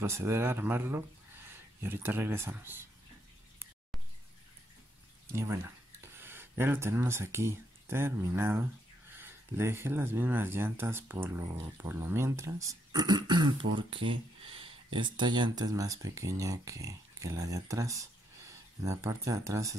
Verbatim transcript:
proceder a armarlo y ahorita regresamos. Y bueno, ya lo tenemos aquí terminado. Le dejé las mismas llantas por lo, por lo mientras porque esta llanta es más pequeña que, que la de atrás. En la parte de atrás